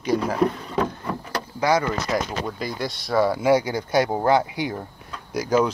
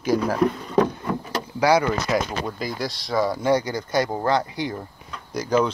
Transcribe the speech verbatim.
battery cable would be this uh, negative cable right here that goes